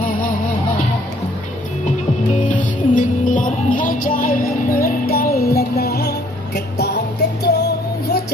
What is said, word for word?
หนึ่งลมหายใจเหมือนกันและนะแค่ต่างกันตรงหัวใจ